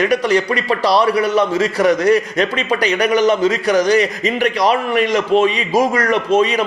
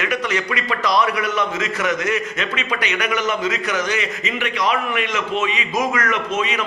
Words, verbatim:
இடத்துல எப்படிப்பட்ட ஆறுகள் எல்லாம் இருக்கிறது, எப்படிப்பட்ட இடங்கள் எல்லாம் இருக்கிறது. இன்றைக்கு ஆன்லைன்ல போய் கூகுள்ல போய்